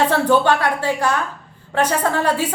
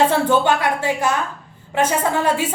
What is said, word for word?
प्रशासन झोपा काढतंय का? प्रशासनाला दिस